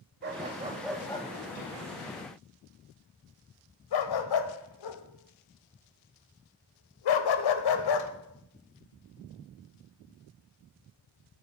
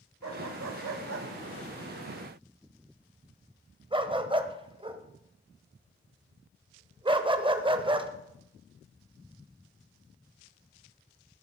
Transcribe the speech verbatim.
(no speech)